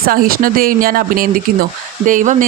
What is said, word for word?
സഹിഷ്ണുതയെയും ഞാൻ അഭിനന്ദിക്കുന്നു. ദൈവം